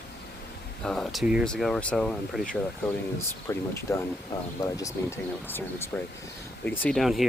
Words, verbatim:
uh, two years ago or so. I'm pretty sure that coating is pretty much done, uh, but I just maintain it with the ceramic spray. You can see down here